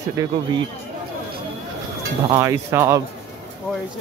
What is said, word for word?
देखो वी भाई साहब